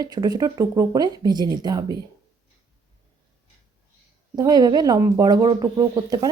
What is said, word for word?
ছোটো ছোটো টুকরো করে ভেজে নিতে হবে। দেখো এভাবে লম্বা বড় বড় টুকরো করতে পারে।